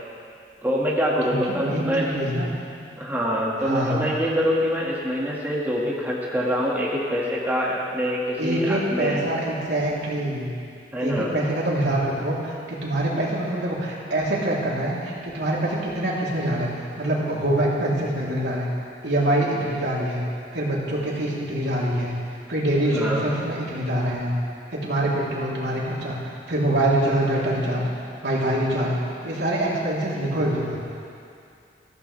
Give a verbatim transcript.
तो मैं क्या करूँ, मतलब मैं हाँ, तो मतलब मैं ये करूँ कि मैं इस महीने से जो भी खर्च कर रहा हूँ एक एक पैसे का अपने किसी एक एक अपने, पैसा एग्जैक्टली है exactly. एक ना। एक पैसे का तुम हिसाब रखो कि तुम्हारे पैसे, मतलब देखो ऐसे ट्रैक करना है कि तुम्हारे पैसे कितने आप किस में जा रहे हैं, मतलब होम एक्सपेंसेस में कितने जा रहे हैं, ई एम आई इतनी जा रही है, फिर बच्चों की फीस इतनी जा रही है, फिर डेली एक्सपेंसेस हाँ इतने जा रहे हैं, फिर तुम्हारे पेट्रोल तुम्हारे खर्चा, फिर mobile recharge, data recharge, wifi recharge, ये सारे एक्सपेंसेस लिखो एक जगह।